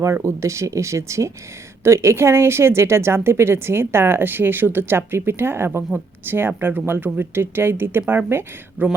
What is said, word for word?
আমার উদ্দেশ্যে এসেছি। তো এখানে এসে যেটা জানতে পেরেছি তা সে শুধু চাপড়ি পিঠা এবং হচ্ছে আপনার রুমাল রুটিটাই দিতে পারবে। রুমাল